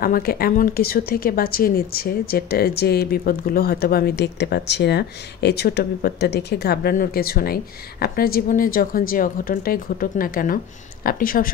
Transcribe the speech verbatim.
আমাকে এমন কিছু থেকে বাঁচিয়ে নিচ্ছে যেটা যে বিপদগুলো হয়তো আমি দেখতে পাচ্ছি না। এই ছোট বিপদটা দেখে ঘাবড়ানোর কিছু নাই। আপনার জীবনে যখন যে অঘটনটাই ঘটুক না কেন, আপনি সব